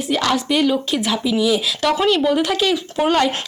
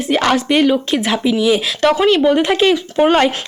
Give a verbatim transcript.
আসবে লক্ষ্মীর ঝাঁপি নিয়ে। তখনই বলতে থাকে প্রলয়,